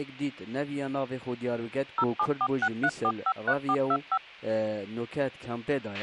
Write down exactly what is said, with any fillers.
جديد نبيا نافي خو ديار وقت كو كرد بوج مثل رافيو نوكات كامبيدا